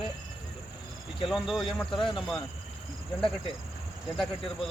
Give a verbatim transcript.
ಈ ಕೆಲವೊಂದು ಏನು ಮಾಡ್ತಾರೆ, ನಮ್ಮ ಜೆಂಡ ಕಟ್ಟೆ ಜೆಂಡ ಕಟ್ಟಿ ಇರ್ಬೋದು,